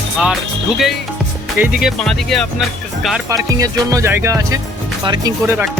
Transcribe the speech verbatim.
আর ঢুকেই এইদিকে বাঁ দিকে আপনার কার পার্কিংয়ের জন্য জায়গা আছে, পার্কিং করে রাখতে